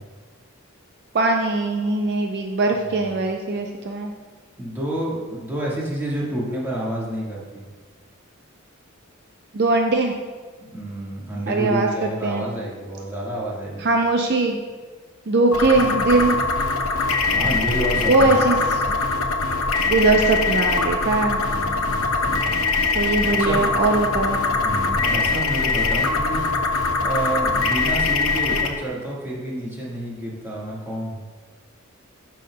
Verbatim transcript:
पानी नहीं नहीं भी बर्फ की आने वाली थी वैसे तो मैं। दो दो ऐसी चीजें जो टूटने पर आवाज नहीं करती। दो अंडे। हम्म, अंडे अरे टूट आवाज जाए तो करते हैं। आवाज आएगी, बहुत ज्यादा आवाज आएगी। खामोशी। धोखे दिल। हाँ ये और वो सपना। ऐसी दिल और सपना देखा। सही अच्छा। बढ़िया और बताओ। हम्म, ऐसा मुझे बताओ कि अ, बिना सीढ़ी के ऊपर चढ़ता हूँ फिर भी नीचे नहीं गिरता, मैं कौन हूँ?